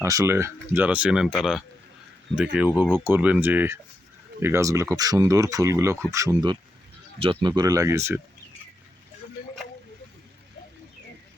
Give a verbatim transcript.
আসলে যারা চেনেন তারা দেখে উপভোগ করবেন যে এই গাছগুলো খুব সুন্দর, ফুলগুলো খুব সুন্দর, যত্ন করে লাগিয়েছে।